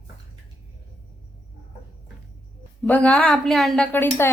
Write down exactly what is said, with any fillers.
बघा आपली अंडा कढी तयार